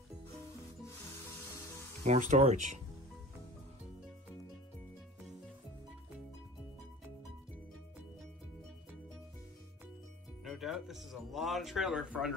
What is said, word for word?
More storage. No doubt this is a lot of trailer for under